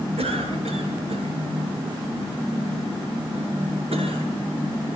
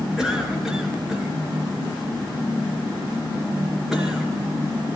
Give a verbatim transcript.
(no speech)